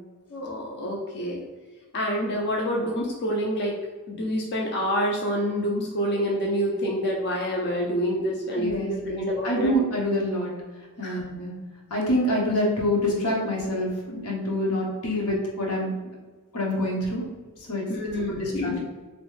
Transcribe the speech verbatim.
Oh, okay. And uh, what about doom scrolling? Like, do you spend hours on doom scrolling and then you think that why am I doing this and you feel Yes, yes. second I about it? do I do that a lot. And I think I do that to distract myself and to not deal with what I'm what I'm going through. So it's it's a good Hmm. distraction.